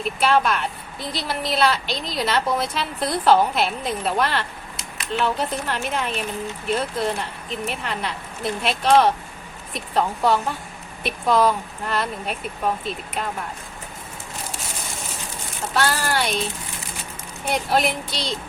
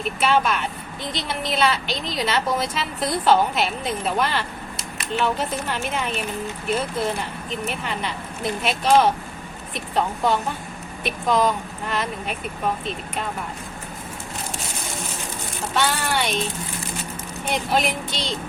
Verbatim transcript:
สิบเก้าบาทจริงๆมันมีละไอ้นี่อยู่นะโปรโมชั่นซื้อสองแถมหนึ่งแต่ว่าเราก็ซื้อมาไม่ได้ไงมันเยอะเกินอ่ะกินไม่ทันอ่ะหนึ่งแพ็คก็สิบสองฟองปะสิบฟองนะคะหนึ่งแพ็คสิบฟองสี่สิบเก้าบาทต่อไปเห็ดออเรนจิ